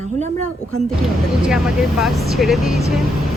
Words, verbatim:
তাহলে আমরা ওখান থেকে যে আমাদের বাস ছেড়ে দিয়েছে।